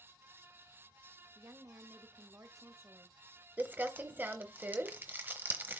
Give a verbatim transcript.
A young man may become Lord Chancellor. Disgusting sound of food.